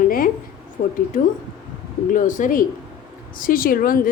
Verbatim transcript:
forty-two glossary. See children, this